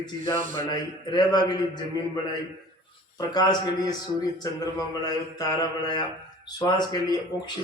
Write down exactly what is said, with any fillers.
चीज़ा बनाई, रहबा के लिए जमीन बनाई, प्रकाश के लिए सूर्य चंद्रमा बनाया, तारा बनाया, श्वास के लिए ऑक्सीजन